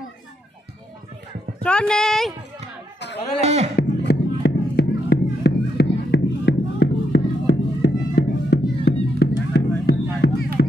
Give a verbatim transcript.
Johnny.